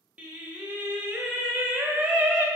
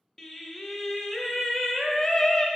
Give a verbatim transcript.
(no speech)